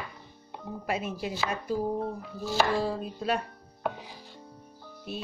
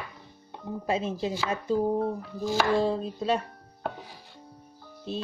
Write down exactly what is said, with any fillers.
Empat ni macam ni. Satu, dua, gitulah.